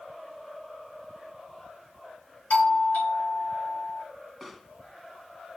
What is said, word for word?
(no speech)